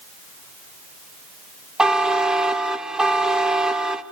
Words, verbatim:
(no speech)